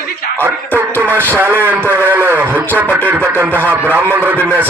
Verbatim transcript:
ಅತ್ಯುತ್ತಮ ಶಾಲೆ ಅಂತ ಹೇಳಲು ಹುಚ್ಚಪಟ್ಟಿರ್ತಕ್ಕಂತಹ ಬ್ರಾಹ್ಮಣರ ದಿನ್ಯಾಸ